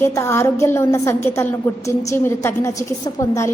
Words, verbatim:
ఆరోగ్యంలో ఉన్న సంకేతాలను గుర్తించి మీరు తగిన చికిత్స పొందాలి.